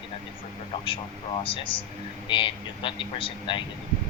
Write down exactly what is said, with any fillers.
natin for production process. And yung twenty percent ay ganito